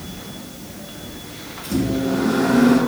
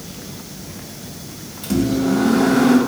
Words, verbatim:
(no speech)